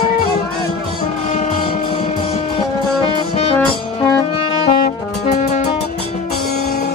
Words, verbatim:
(no speech)